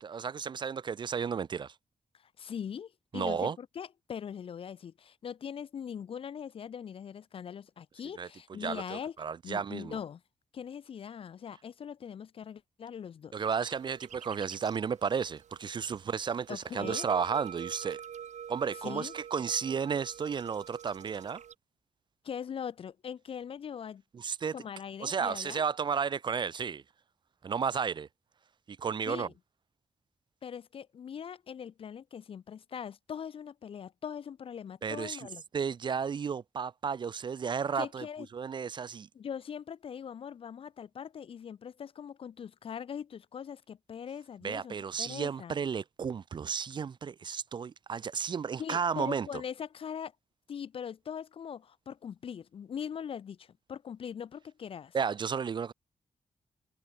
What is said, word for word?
O sea que usted me está diciendo que yo está diciendo mentiras. Sí, y no sé No. por qué, pero se lo voy a decir. No tienes ninguna necesidad de venir a hacer escándalos aquí, Ese tipo ya ni lo tengo a que él. parar ya mismo. No, qué necesidad. O sea, esto lo tenemos que arreglar los Lo que dos. pasa es que a mí ese tipo de confianza a mí no me parece, porque es que usted supuestamente está Ok, quedando es trabajando y usted, hombre, ¿cómo es sí. que coincide en esto y en lo otro también, ah? ¿Qué es lo otro? En que él me llevó a Usted, tomar o aire y sea, usted se hablar. va a tomar aire con él, sí, no más aire, y conmigo no. Sí, pero es que mira en el plan en que siempre estás. Todo es una pelea, todo es un problema, Pero todo es es que malo. usted ya dio papaya, usted desde hace ¿Qué rato se quieres? puso en esas y Yo siempre te digo, amor, vamos a tal parte y siempre estás como con tus cargas y tus cosas. Qué pereza, vea, Jason, qué pero siempre pereza. le cumplo, siempre estoy allá, siempre, en Sí, cada pero con momento. esa cara, sí, pero todo es como por cumplir. Mismo lo has dicho, por cumplir, no porque quieras. Vea, yo solo le digo una